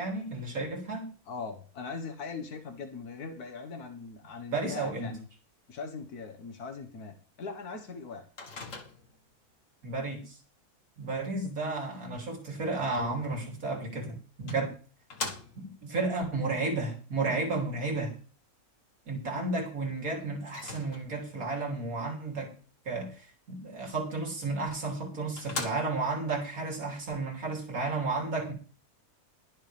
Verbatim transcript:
يعني اللي شايفها. اه انا عايز الحياه اللي شايفها بجد، من غير بعيدا عن عن باريس او انتر يعني. مش عايز انتماء، مش عايز انتماء، لا انا عايز فريق واحد. باريس باريس ده انا شفت فرقه عمري ما شفتها قبل كده بجد. فرقه مرعبه مرعبه مرعبه. انت عندك وينجات من احسن وينجات في العالم، وعندك خط نص من احسن خط نص في العالم، وعندك حارس احسن من حارس في العالم، وعندك